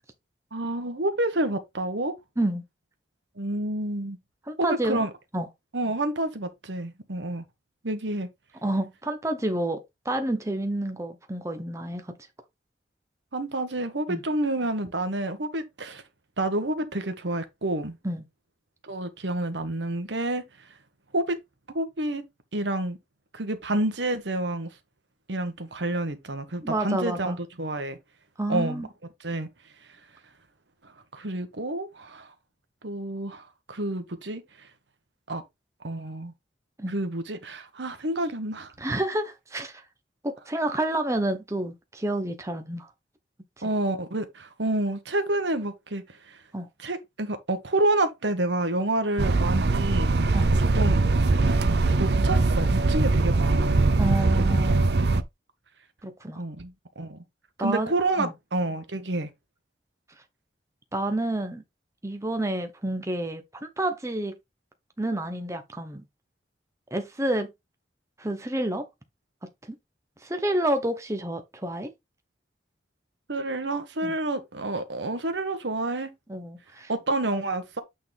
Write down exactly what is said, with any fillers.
아 호빗을 봤다고? 응. 음. 호빗 판타지, 그럼 어, 어 판타지 맞지? 어어. 얘기해. 어, 판타지 뭐, 다른 재밌는 거 본 거 있나 해가지고. 판타지 호빗 응, 종류면은 나는 호빗 나도 호빗 되게 좋아했고 응, 또 기억에 남는 게 호빗 호빗이랑 그게 반지의 제왕이랑 좀 관련이 있잖아. 그래서 나 맞아, 반지의 맞아. 제왕도 좋아해. 어, 아, 마- 맞지? 그리고 또 그 뭐지? 아, 어, 응. 그 뭐지? 아, 생각이 안 나. 꼭 생각하려면은 또 기억이 잘 안 나. 그치? 어, 왜, 어, 최근에 막 이렇게 어, 책, 그러니까 어, 코로나 때 내가 영화를 많이 어, 좀 놓쳤어. 놓친 게 되게 많아. 어, 그렇구나. 어, 어. 근데 나, 코로나, 어, 어, 얘기해. 나는 이번에 본 게 판타지는 아닌데 약간 에스에프 스릴러 같은? 스릴러도 혹시 저, 좋아해? 스릴러? 응. 스릴러, 어, 어, 스릴러 좋아해? 어, 어떤 영화였어?